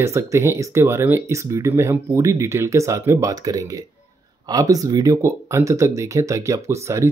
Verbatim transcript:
दे सकते हैं, इसके बारे में इस वीडियो में हम पूरी डिटेल के साथ में बात करेंगे। आप इस वीडियो को अंत तक देखें ताकि आपको सारी